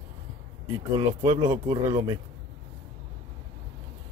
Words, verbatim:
Y con los pueblos ocurre lo mismo.